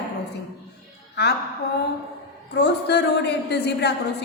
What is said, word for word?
crossing. आप cross the road at the zebra crossing